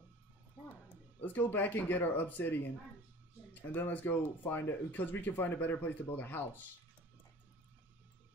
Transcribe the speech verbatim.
Let's go back and get our obsidian. And then let's go find it, because we can find a better place to build a house.